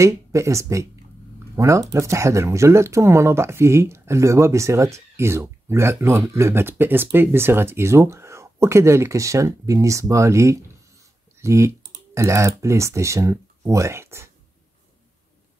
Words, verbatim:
بي اس بي. هنا نفتح هذا المجلد ثم نضع فيه اللعبة بصيغة ايزو، لعبة بي اس بي بصيغة ايزو، وكذلك الشأن بالنسبة ل لألعاب بلاي ستيشن واحد.